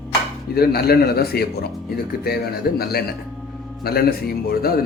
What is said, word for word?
இதில் நல்லெண்ணெய் தான் செய்ய போகிறோம். இதுக்கு தேவையானது நல்லெண்ணெய். நல்லெண்ணெய் செய்யும்பொழுது அது